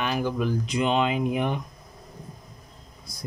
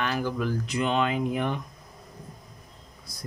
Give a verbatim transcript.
Angle will join here.